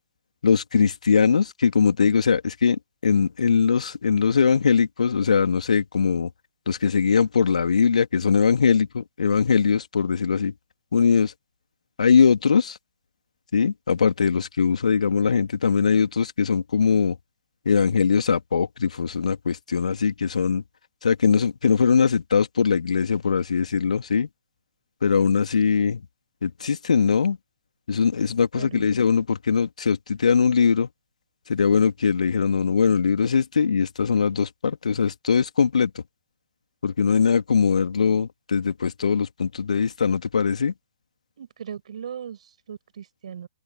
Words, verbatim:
Los cristianos, que como te digo, o sea, es que en, en los, en los evangélicos, o sea, no sé, como los que se guían por la Biblia, que son evangélicos, evangelios, por decirlo así, unidos, hay otros, ¿sí? Aparte de los que usa, digamos, la gente, también hay otros que son como evangelios apócrifos, una cuestión así, que son, o sea, que no son- que no fueron aceptados por la iglesia, por así decirlo, ¿sí? Pero aún así existen, ¿no? Es un- es una cosa que le dice a uno, ¿por qué no? Si a usted te dan un libro, sería bueno que le dijeran a uno, bueno, el libro es este y estas son las dos partes, o sea, esto es completo, porque no hay nada como verlo desde pues todos los puntos de vista, ¿no te parece? Creo que los, los cristianos